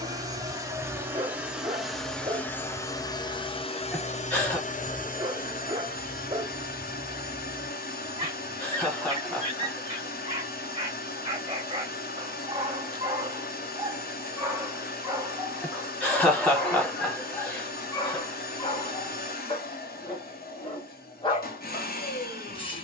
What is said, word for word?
(no speech)